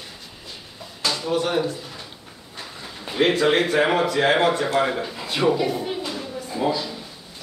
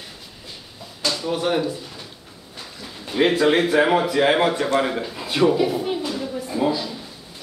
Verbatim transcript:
A što ovo sad jednostavno? Lice, lice, emocija, emocija, Farida. Jo. Može.